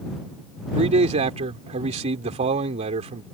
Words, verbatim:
Three days after, I received the following letter from